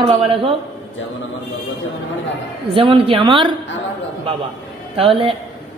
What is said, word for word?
বাবা লেখো যেমন আমার বাবা যেমন আমার বাবা যেমন কি আমার বাবা। তাহলে